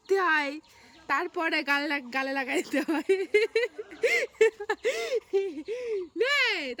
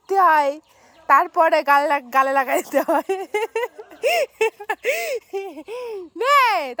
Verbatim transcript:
করতে হয়, তারপরে গালে গালে লাগাইতে হয়।